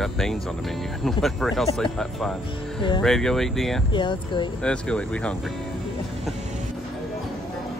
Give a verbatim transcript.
Got beans on the menu and whatever else they might find. Yeah. Ready to go eat, Deanne? Yeah, let's go eat. Let's go eat. We hungry.